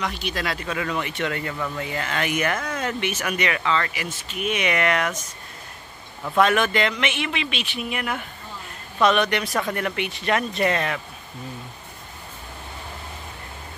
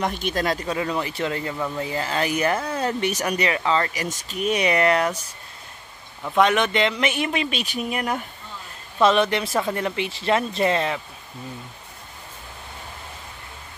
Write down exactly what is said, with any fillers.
Makikita natin kung ano namang itsura niya mamaya. Ayan, based on their art and skills. Uh, follow them. May iyo ba yung page niya, no? Follow them sa kanilang page dyan, Jeff. Hmm.